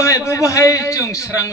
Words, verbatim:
Buhay buhay jung serang